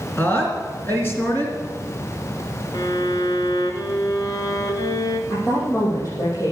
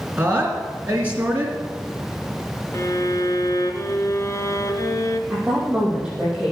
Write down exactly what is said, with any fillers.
Huh? Eddie snorted? At that moment, there came